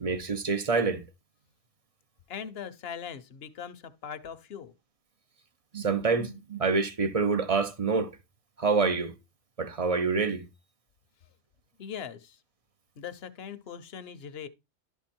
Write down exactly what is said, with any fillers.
makes you stay silent. and the silence becomes a part of you. Sometimes I wish people would ask not, how are you? But how are you really? Yes, the second question is rare.